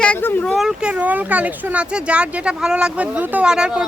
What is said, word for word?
একদম রোল কে role collection আছে, যার যেটা ভালো লাগবে দ্রুত অর্ডার করুন।